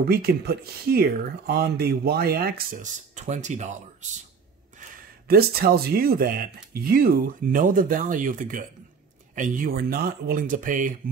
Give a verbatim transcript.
we can put here on the y-axis twenty dollars. This tells you that you know the value of the good and you are not willing to pay more.